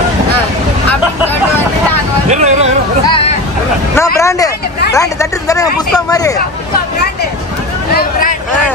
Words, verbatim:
Brand brand தட்டு தருங்க புஷ்பா மாதிரி.